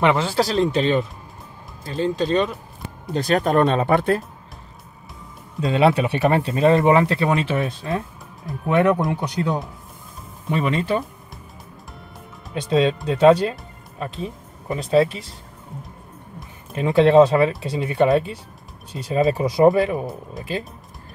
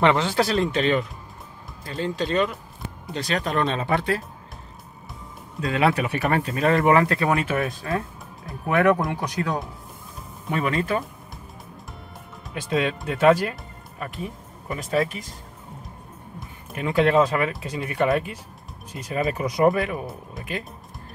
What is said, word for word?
Bueno, pues este es el interior. El interior del Seat Arona, la parte de delante, lógicamente. Mirad el volante, qué bonito es, ¿eh? En cuero, con un cosido muy bonito. Este detalle aquí, con esta X, que nunca he llegado a saber qué significa la X, si será de crossover o de qué.